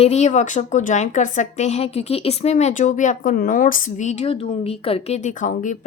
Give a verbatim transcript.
मेरी ये वर्कशॉप को ज्वाइन कर सकते हैं, क्योंकि इसमें मैं जो भी आपको नोट्स वीडियो दूंगी करके दिखाऊंगी